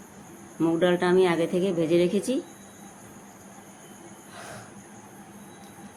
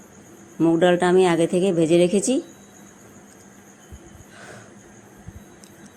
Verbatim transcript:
মুগ ডালটা আমি আগে থেকে ভেজে রেখেছি।